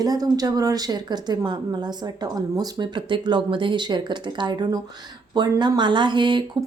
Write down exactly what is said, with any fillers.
तिला तुमच्याबरोबर शेअर करते. मा मला असं वाटतं ऑलमोस्ट मी प्रत्येक ब्लॉगमध्ये हे शेअर करते का आय डोंट नो, पण ना मला हे खूप